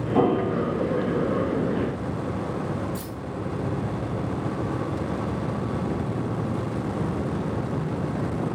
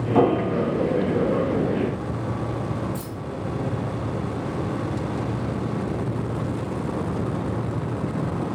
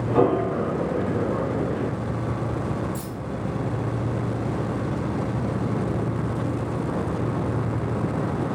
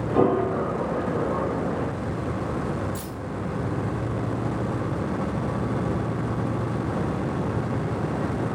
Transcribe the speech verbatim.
(no speech)